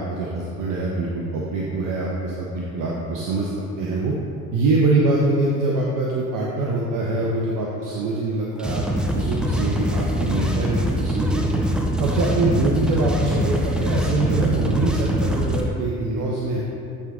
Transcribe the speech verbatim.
जो हस्बैंड है बिल्कुल कोऑपरेटिव है, आपके साथ बिल्कुल आपको समझ सकते हैं वो। ये बड़ी बात होती है कि जब आपका जो पार्टनर होता है वो जब आपको समझने लगता है, आपकी चीज़ों को समझने, आपकी परेशानियों को समझने, अब तो अपनी ज़िंदगी जब आपको समझ होता है तो ऐसे में फिर अपनी इन लॉज में